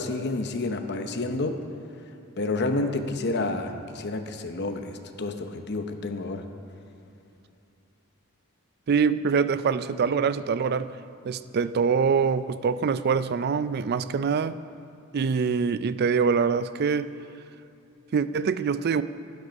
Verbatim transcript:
siguen y siguen apareciendo, pero realmente quisiera, quisiera que se logre este, todo este objetivo que tengo ahora. Sí, fíjate, Juan, se te va a lograr, se te va a lograr, este, todo, pues todo con esfuerzo, ¿no? Más que nada, y, y te digo, la verdad es que, fíjate que yo estoy